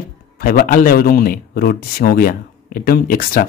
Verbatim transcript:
फाइभआ आलदायाव दं नै र'ड सिङाव गैया एकदम एक्सट्रा